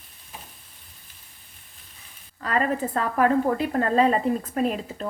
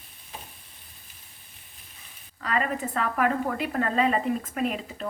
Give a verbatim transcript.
ஆற வச்ச சாப்பாடும் போட்டு இப்போ நல்லா எல்லாத்தையும் மிக்ஸ் பண்ணி எடுத்துட்டோம்.